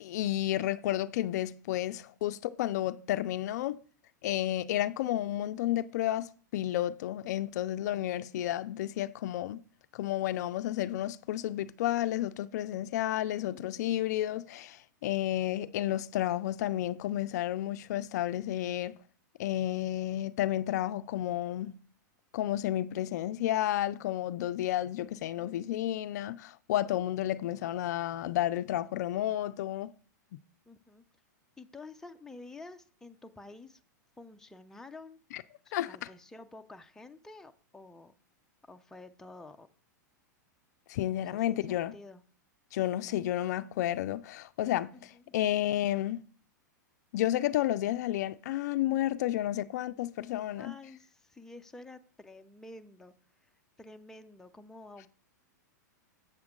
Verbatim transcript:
Y recuerdo que después, justo cuando terminó, eh, eran como un montón de pruebas piloto. Entonces la universidad decía como, como bueno, vamos a hacer unos cursos virtuales, otros presenciales, otros híbridos. Eh, en los trabajos también comenzaron mucho a establecer eh, también trabajo como, como semipresencial, como dos días, yo que sé, en oficina, o a todo mundo le comenzaron a dar el trabajo remoto. Ujú. ¿Y todas esas medidas en tu país funcionaron? ¿Falleció poca gente o, o fue todo sin Sinceramente, yo, sentido? yo no sé, yo no me acuerdo. O sea, Ujú. em, yo sé que todos los días salían, han muerto yo no sé cuántas personas. Ay, sí, eso era tremendo, tremendo. Como